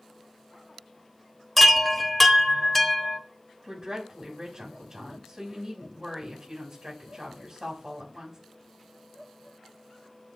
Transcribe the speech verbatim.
We're dreadfully rich, Uncle John, so you needn't worry if you don't strike a job yourself all at once.